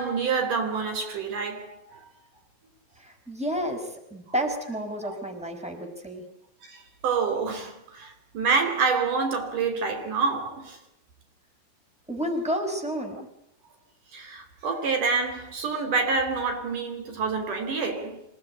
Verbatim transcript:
near the monastery, right? Yes, best momos of my life, I would say. Oh, man, I want a plate right now. We'll go soon. Okay then, soon better not mean two thousand twenty-eight.